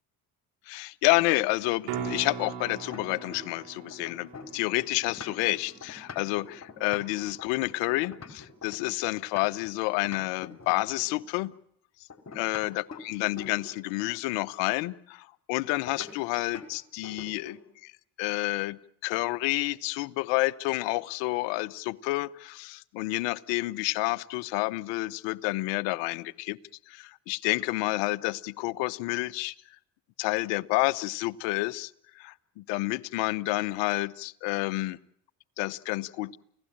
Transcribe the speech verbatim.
Ja, ne, also ich habe auch bei der Zubereitung schon mal zugesehen, ne? Theoretisch hast du recht. Also, äh, dieses grüne Curry, das ist dann quasi so eine Basissuppe. Äh, da kommen dann die ganzen Gemüse noch rein und dann hast du halt die, äh, Curry-Zubereitung auch so als Suppe und je nachdem, wie scharf du's haben willst, wird dann mehr da reingekippt. Ich denke mal halt, dass die Kokosmilch Teil der Basissuppe ist, damit man dann halt, ähm, das ganz gut